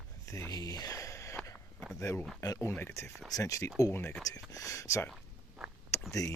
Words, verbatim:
the they're all, uh, all negative, essentially all negative. So the